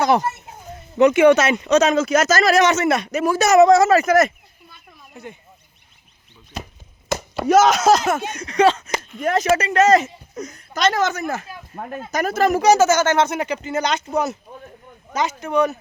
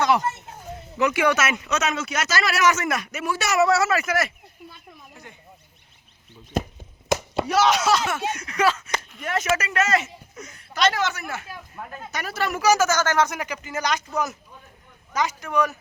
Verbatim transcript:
গোল কি ও তাইন ও তাইন গোল কি আর তাইন মারে মারছিস না দে মুখ দেখা বাবা এখন মারিস রে ইয়া যে শটিং দে তাইনে মারছিস না তাইনে তোরা মুখ অন্ত দেখা তাই মারছিস না ক্যাপ্টেনে লাস্ট বল লাস্ট বল